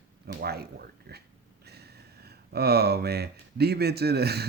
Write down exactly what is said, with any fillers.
A white worker. Oh man, deep into the